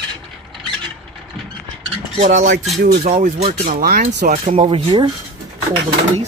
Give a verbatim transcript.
What I like to do is always work in a line, so I come over here, pull the release.